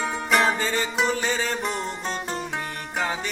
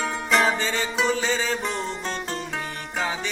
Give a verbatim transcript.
কাদের কুলের বউ